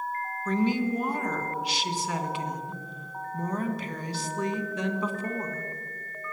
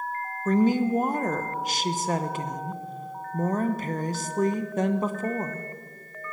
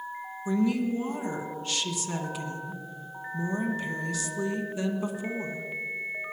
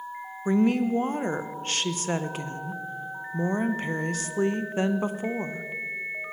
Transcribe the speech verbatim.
"Bring me water," she said again, more imperiously than before.